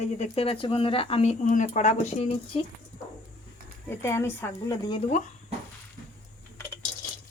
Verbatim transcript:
এই যে দেখতে পাচ্ছ বন্ধুরা, আমি উনুনে কড়া বসিয়ে নিচ্ছি। এতে আমি শাকগুলো দিয়ে দেবো।